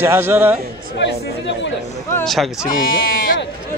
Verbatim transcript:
شي حاجه راه شحال قلتي لي